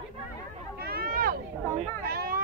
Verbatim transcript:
สอง